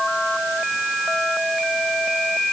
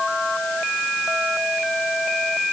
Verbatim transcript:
(no speech)